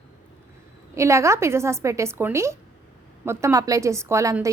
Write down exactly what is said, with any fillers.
ఇలాగా pizza sauce పెట్టేసుకోండి. మొత్తం అప్లై చేసుకోవాలి అంత